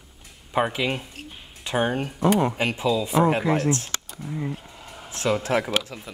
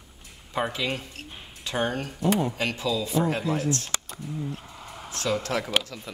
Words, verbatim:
parking, turn, oh. and pull for oh, headlights. Right. So talk about something